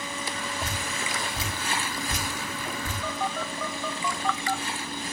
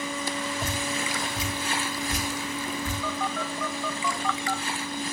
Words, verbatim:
(no speech)